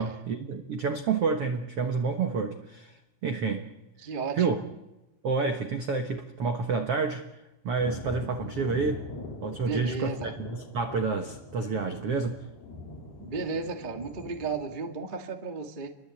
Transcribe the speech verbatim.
E, e tivemos conforto ainda, tivemos um bom conforto. Enfim, Que ótimo. viu? Ô, Eric, tem que sair aqui para tomar um café da tarde, mas prazer falar contigo aí. Outro dia a gente prossegue Beleza. esse papo aí das, das viagens, beleza? Beleza, cara. Muito obrigado, viu? Bom café pra você.